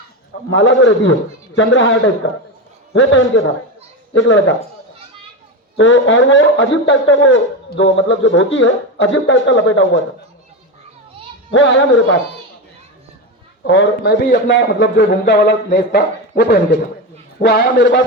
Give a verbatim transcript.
माला जो रहती है चंद्रहार टाइप का वो पहन के था एक लड़का। तो और वो अजीब टाइप का वो जो मतलब जो धोती है अजीब टाइप का लपेटा हुआ था। वो आया मेरे पास और मैं भी अपना मतलब जो घूमता वाला नेस था वो पहन के था। वो आया मेरे पास।